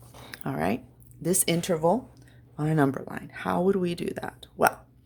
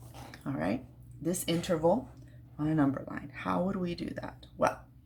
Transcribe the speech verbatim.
All right, this interval on a number line. How would we do that? Well,